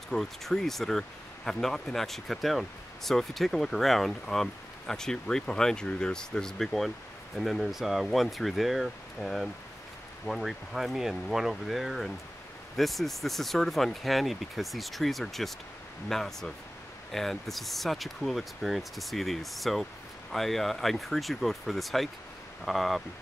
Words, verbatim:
growth trees that are have not been actually cut down. So if you take a look around, um, actually right behind you, there's there's a big one, and then there's uh, one through there, and one right behind me, and one over there. And this is this is sort of uncanny because these trees are just massive, and this is such a cool experience to see these. So I, uh, I encourage you to go for this hike. Um,